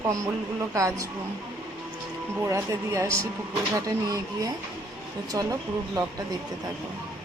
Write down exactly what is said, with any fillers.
কম্বলগুলো কাচবো, বোড়াতে দিয়ে আসি পুকুর ঘাটে নিয়ে গিয়ে। তো চলো পুরো ব্লগটা দেখতে থাকো।